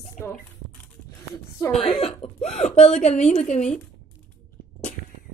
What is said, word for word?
stuff. Sorry. Well, look at me, look at me.